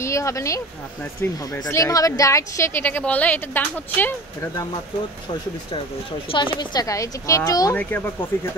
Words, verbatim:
ই হবে না আপনার স্লিম হবে এটা স্লিম হবে ডায়েট শেক এটাকে বলে এটার দাম হচ্ছে এটার দাম মাত্র ছয়শো বিশ টাকা করে ছয়শো বিশ টাকা এই যে কেটু অনেকে আবার কফি খেতে